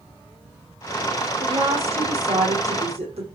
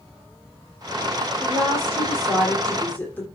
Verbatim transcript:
He last decided to visit the